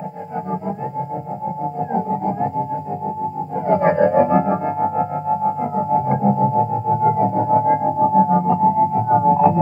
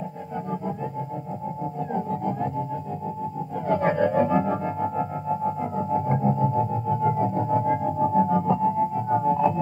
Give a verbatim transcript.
(no speech)